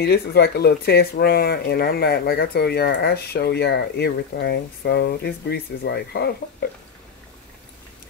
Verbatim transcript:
This is like a little test run, and I'm not, like I told y'all, I show y'all everything. So this grease is like hot, hot.